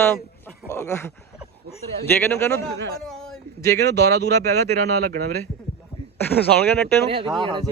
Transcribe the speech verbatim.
ਜੇ ਕਿਨੂੰ ਕਹਿੰਦਾ ਜੇ ਕਿਨੂੰ ਦੌਰਾ ਦੂਰਾ ਪੈ ਗਿਆ ਤੇਰਾ ਨਾਂ ਲੱਗਣਾ ਵੀਰੇ ਸੁਣ ਗਿਆ ਨੱਟੇ ਨੂੰ।